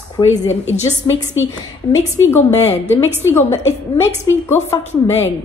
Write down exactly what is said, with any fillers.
crazy. It just makes me, it makes me go mad. It makes me go, it makes me go fucking mad.